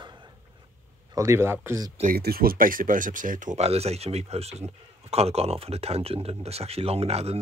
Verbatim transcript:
I'll leave it at that, because this was basically a bonus episode to talk about those H M V posters, and I've kind of gone off on a tangent, and that's actually longer now than